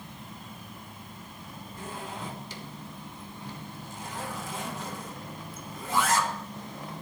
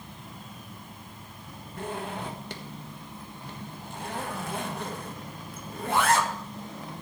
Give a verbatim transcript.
(no speech)